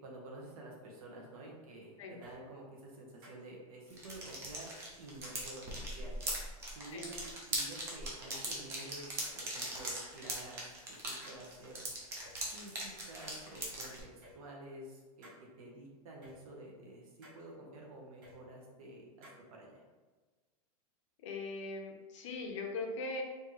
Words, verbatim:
Cuando conoces a las personas, ¿no? Y que te Sí. dan como que esa sensación de de sí puedo confiar y no puedo confiar. Si bien Sí. dices que a veces requieres, por ejemplo, miradas que sí puedan ser físicas o contextuales, que que te dictan eso de de sí puedo confiar o mejor hazte hazte para allá. Em, sí, yo creo que